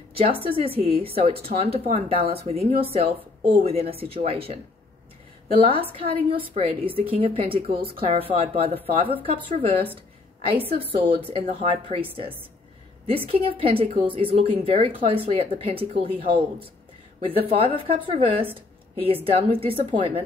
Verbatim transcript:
Justice is here, so it's time to find balance within yourself or within a situation. The last card in your spread is the King of Pentacles, clarified by the Five of Cups reversed, Ace of Swords, and the High Priestess. This King of Pentacles is looking very closely at the pentacle he holds. With the Five of Cups reversed, he is done with disappointment